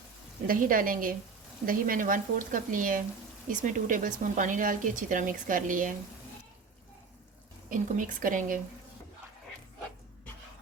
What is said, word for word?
दही डालेंगे। दही मैंने वन फोर्थ कप लिया है। इसमें टू टेबल स्पून पानी डाल के अच्छी तरह मिक्स कर लिया है। इनको मिक्स करेंगे।